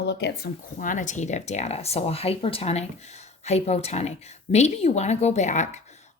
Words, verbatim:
look at some quantitative data. So a hypertonic, hypotonic. Maybe you want to go back